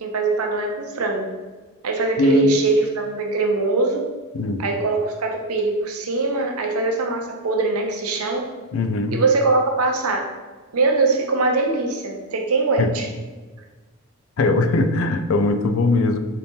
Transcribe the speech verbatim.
Quem faz empadão é com frango. Aí faz aquele Hum, recheio de frango bem cremoso. Aí uhum, coloca os catupiry por cima. Aí faz essa massa podre, né? Que se chama. E uhum. você coloca passar. Meu Deus, fica uma delícia. Você tem aguente. É, é muito bom mesmo.